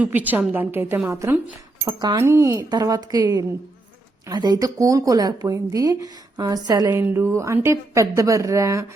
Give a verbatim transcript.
చూపించాం దానికైతే మాత్రం. కానీ తర్వాతకి అదైతే కోలుకోలేకపోయింది. సెలైన్లు అంటే పెద్ద బర్రె